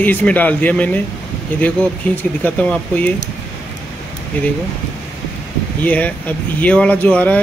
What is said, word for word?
इसमें डाल दिया मैंने। ये देखो, खींच के दिखाता हूँ आपको। ये ये देखो, ये है। अब ये वाला जो आ रहा है